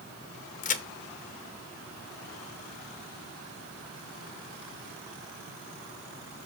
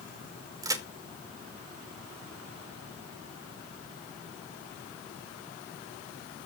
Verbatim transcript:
(no speech)